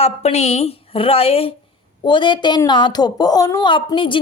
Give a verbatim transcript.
ਆਪਣੀ ਰਾਏ ਉਹਦੇ 'ਤੇ ਨਾ ਥੋਪੋ, ਉਹਨੂੰ ਆਪਣੀ